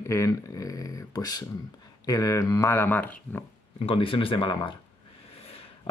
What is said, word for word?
en eh, pues, el mala mar, ¿no? En condiciones de mala mar.